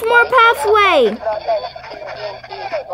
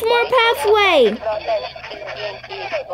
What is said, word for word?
More pathway.